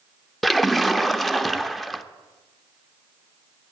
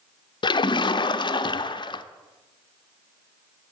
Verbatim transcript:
(no speech)